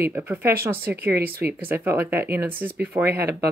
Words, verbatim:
a professional security sweep, because I felt like that, you know, this is before I had a bug